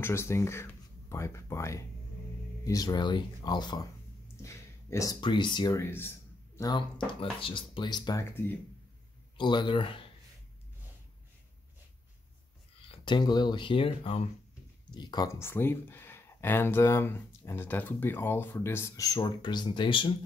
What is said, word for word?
Interesting pipe by Israeli Alpha Esprit series. Now let's just place back the leather tingle here on the cotton sleeve, and um, and that would be all for this short presentation.